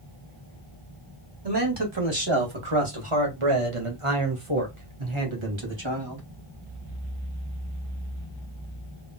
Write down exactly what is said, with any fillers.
The man took from the shelf a crust of hard bread and an iron fork and handed them to the child.